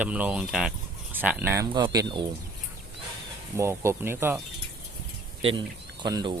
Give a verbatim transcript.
จำลองจากสระน้ำก็เป็นโอ่งบ่อกบนี้ก็เป็นคอนโด